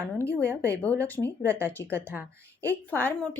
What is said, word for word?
जाणून घेऊया वैभवलक्ष्मी व्रताची कथा. एक फार मोठे